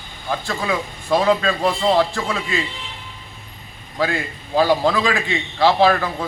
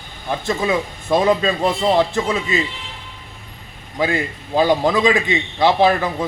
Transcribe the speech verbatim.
అర్చకుల సౌలభ్యం కోసం, అర్చకులకి మరి వాళ్ళ మనుగడకి కాపాడడం కోసం